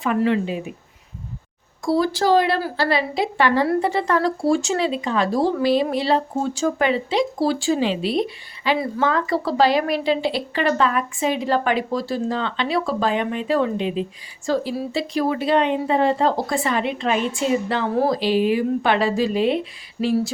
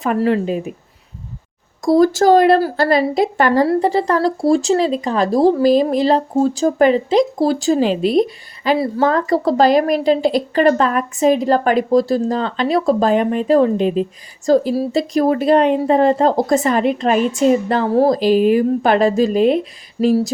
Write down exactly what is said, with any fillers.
ఫన్నుండేది. కూర్చోవడం అనంటే తనంతట తాను కూర్చునేది కాదు. మేము ఇలా కూర్చోపెడితే కూర్చునేది. అండ్ మాకొక భయం ఏంటంటే ఎక్కడ బ్యాక్ సైడ్ ఇలా పడిపోతుందా అని ఒక భయమైతే ఉండేది. సో, ఇంత క్యూట్‌గా అయిన తర్వాత ఒకసారి ట్రై చేద్దాము, ఏం పడదులే నించో